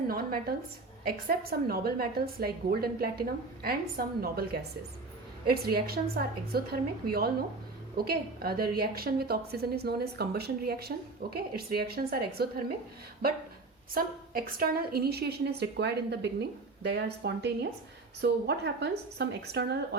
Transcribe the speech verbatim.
non-metals except some noble metals like gold and platinum and some noble gases. Its reactions are exothermic, we all know. Okay, uh, the reaction with oxygen is known as combustion reaction. Okay, its reactions are exothermic, but some external initiation is required in the beginning. They are spontaneous. So what happens? Some external